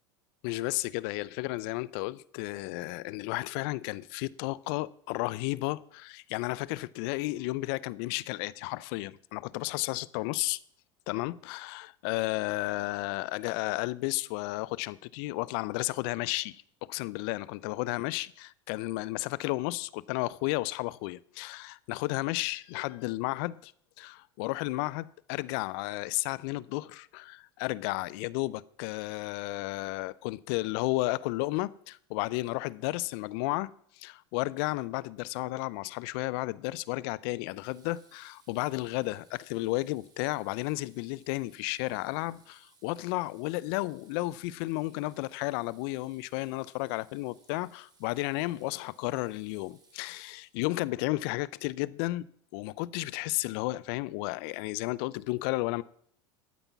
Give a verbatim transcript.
مش بس كده، هي الفكرة زي ما انت قلت، آه، ان الواحد فعلا كان فيه طاقة رهيبة. يعني انا فاكر في ابتدائي اليوم بتاعي كان بيمشي كالآتي حرفيا: انا كنت بصحى الساعة ستة ونص، تمام، آه، أجي البس واخد شنطتي واطلع المدرسة، اخدها مشي. اقسم بالله انا كنت باخدها مشي. كان الم- المسافة كيلو ونص، كنت انا واخويا واصحاب اخويا ناخدها مشي لحد المعهد، واروح المعهد ارجع آه، الساعة اتنين الظهر. ارجع يا دوبك، آه، كنت اللي هو اكل لقمة، وبعدين اروح الدرس المجموعة، وارجع من بعد الدرس اقعد العب مع اصحابي شوية بعد الدرس، وارجع تاني اتغدى، وبعد الغدا اكتب الواجب وبتاع، وبعدين انزل بالليل تاني في الشارع العب، واطلع. ولا لو لو في فيلم ممكن افضل اتحايل على ابويا وامي شويه ان انا اتفرج على فيلم وبتاع، وبعدين انام واصحى اكرر اليوم. اليوم كان بيتعمل فيه حاجات كتير جدا، وما كنتش بتحس اللي هو فاهم، ويعني زي ما انت قلت بدون كلل ولا